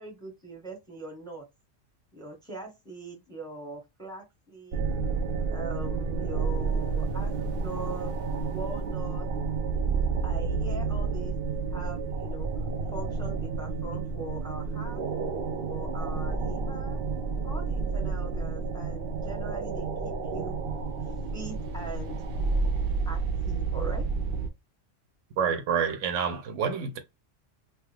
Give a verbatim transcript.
very good to invest in your nuts, your chia seed, your flax seed, um, your almond, walnut. I hear all these have, you know, functions they perform for our heart, for our liver, all the internal organs, and generally they keep you fit and active. All right. Right, right. And um, what do you th